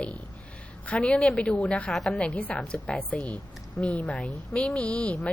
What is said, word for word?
สี่คราวนี้นักเรียนไปดูนะคะตำแหน่งที่ สามจุดแปดสี่ มีไหมไม่มี